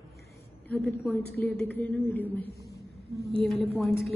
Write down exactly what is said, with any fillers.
यहाँ पे points clear दिख रहे हैं ना वीडियो में, ये वाले पॉइंट्स